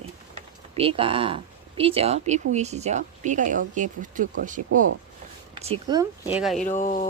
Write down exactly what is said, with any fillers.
B가 B죠. B 보이시죠? B가 여기에 붙을 것이고 지금 얘가 이렇게